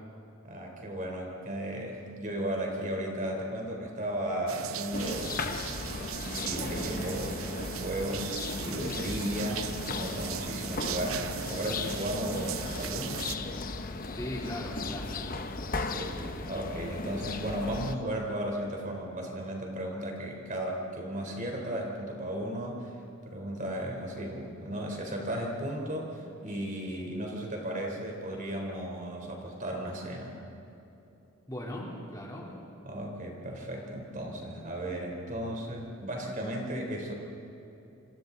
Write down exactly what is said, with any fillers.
Ah, qué bueno. Eh, yo igual aquí ahorita te cuento que estaba haciendo mi pequeño juego de trivia. Me gusta muchísimo jugar. Ahora sí jugamos. Sí, claro, claro. Ok, entonces, bueno, vamos a jugar de la siguiente forma. Básicamente, pregunta que cada que uno acierta es punto para uno. Pregunta así, ¿no? Si acertas es punto. Y no sé si te parece, podríamos apostar una cena. Bueno, claro. Ok, perfecto. Entonces, a ver, entonces, básicamente eso.